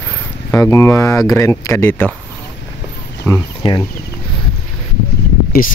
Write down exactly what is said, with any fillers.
pag mag-rent ka dito. Hmm, yan.